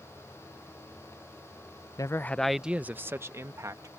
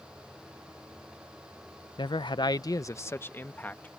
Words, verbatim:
Never had ideas of such impact